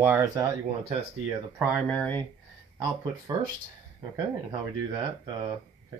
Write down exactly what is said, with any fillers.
Wires out, you want to test the, uh, the primary output first. Okay, and how we do that, uh,